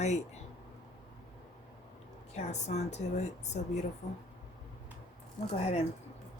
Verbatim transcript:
light cast onto it. So beautiful. I'm gonna go ahead and